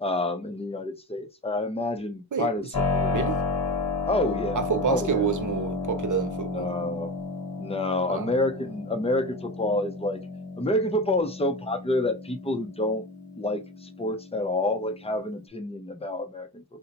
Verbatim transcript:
um, in the United States. I imagine. Wait, kind of is it really? Oh yeah. I thought basketball was more popular than football. No, no. Oh. American American football is like American football is so popular that people who don't like sports at all like have an opinion about American football.